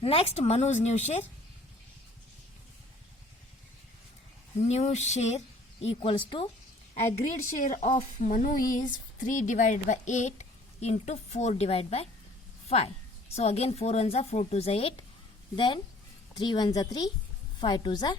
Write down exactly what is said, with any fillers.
Next Manoj न्यूशेर, new Sher equals to agreed share of Manu is three divided by eight into four divided by five. So again four ones are four twos are eight, then three ones are three, five twos are